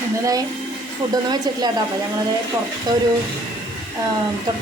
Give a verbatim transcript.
ഇന്നലെ ഫുഡൊന്നും വെച്ചിട്ടില്ല കേട്ടോ. അപ്പോൾ ഞങ്ങളത് പുറത്തൊരു